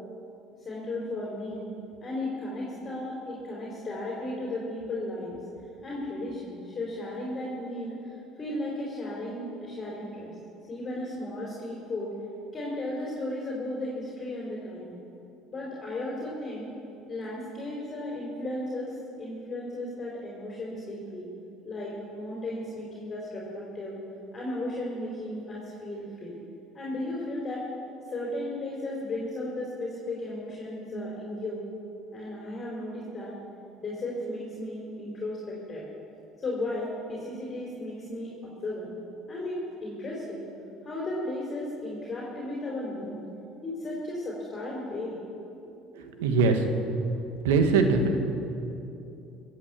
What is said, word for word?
central for me, and it connects the it connects directly to the people lives and tradition. So sharing that meal feel like a sharing a sharing trust. See, even a small street food can tell the stories about the history and the time. But I also think landscapes uh, influences influences that emotions deeply, like mountains making us reflective and ocean making us feel free. And do you feel that certain places brings out the specific emotions uh, in you? And I have noticed that deserts makes me introspective. So while busy cities makes me observant. And it's interesting how the places interact with our mood in such a subtle way. Yes, places